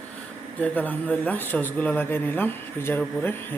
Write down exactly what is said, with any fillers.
যাক আলহামদুলিল্লাহ সসগুলো লাগাই নিলাম পিজার উপরে।